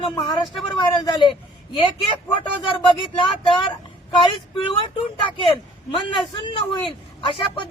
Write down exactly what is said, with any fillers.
महाराष्ट्रभर व्हायरल झाले। एक एक फोटो जर बघितला तर काळीच पिळवटून टाकेल, मन नसून होईल अशा